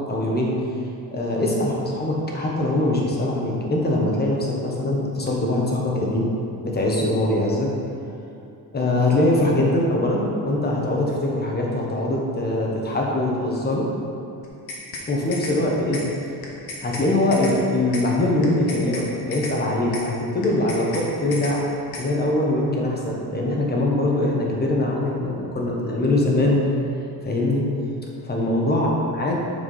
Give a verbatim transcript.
أو يومين آآ اسأل على صحابك حتى لو هُم مش بيسألوا عليك، أنت لمّا تلاقي نفْسك مثلًا اتصلت بواحد صاحبك القديم بتعزّه وهو بيعزّك آآ هتلاقيه هيفرح جدًا أولًا، وأنت هتقعدوا تفتكروا حاجات وهتقعدوا ت تضحكوا وتهزروا، وفي نفْس الوقت إيه، هتلاقيه هو ال المعمول منه بيكلمك، بيسأل عليك، فهتبتدوا العلاقات ترجع زي الأول ويمكن أحسن، لإن إحنا كمان برضه إحنا كبرنا عن اللي كنا بنعمله زمان فاهمني؟ فالموضوع معاك